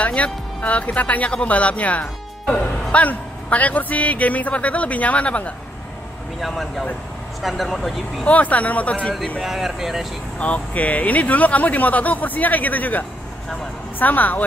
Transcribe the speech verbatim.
Hanya uh, kita tanya ke pembalapnya. Pan, pakai kursi gaming seperti itu lebih nyaman apa enggak? Lebih nyaman jauh. Standar MotoGP. Oh, standar MotoGP. Di P A R D Racing. Oke, ini dulu kamu di Moto dua kursinya kayak gitu juga? Sama. Sama.